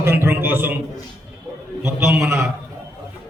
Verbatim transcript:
స్వాతంత్రం కోసం మొత్తం మన